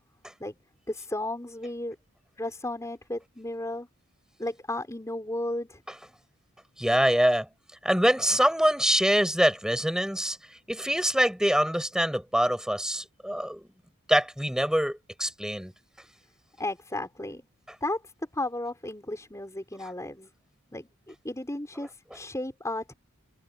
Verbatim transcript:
Like the songs we resonate with mirror like our inner world. Yeah, yeah. And when someone shares that resonance, it feels like they understand a part of us uh, that we never explained. Exactly. That's the power of English music in our lives. Like it didn't just shape art,